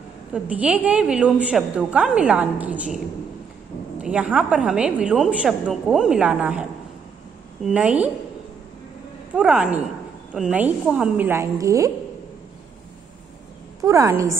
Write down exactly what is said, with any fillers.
तो दिए गए विलोम शब्दों का मिलान कीजिए। तो यहाँ पर हमें विलोम शब्दों को मिलाना है। नई, पुरानी, तो नई को हम मिलाएंगे पुरानी